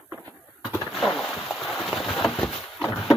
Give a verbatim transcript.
Tamam.